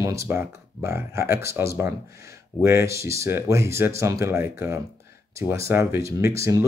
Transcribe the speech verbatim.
months back by her ex-husband, where she said, where he said something like, um, Tiwa Savage makes him look